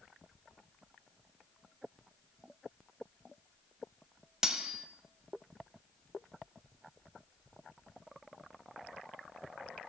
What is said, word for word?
(no speech)